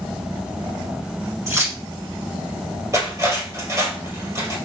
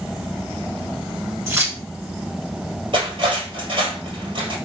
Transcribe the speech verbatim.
(no speech)